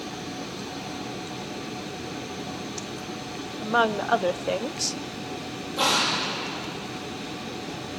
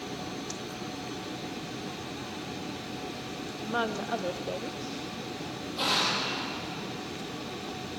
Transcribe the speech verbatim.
among other things.